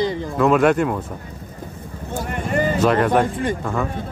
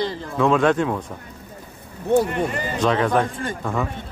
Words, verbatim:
Nomer daytaymi o'sha? Bo'ldi, bo'ldi. Zagazdak. Aha.